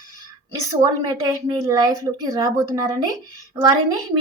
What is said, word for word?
మీ సోల్మేటే మీ లైఫ్లోకి రాబోతున్నారండి. వారిని